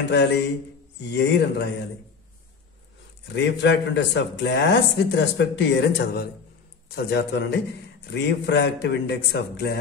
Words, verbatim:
ఎంత రాయాలి? ఎయిర్ అని రాయాలి. Refractive index of glass with respect to air అని చదవాలి. చాలా జాగ్రత్తగా అండి. Refractive index of glass